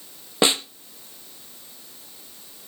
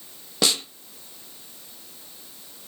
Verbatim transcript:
(no speech)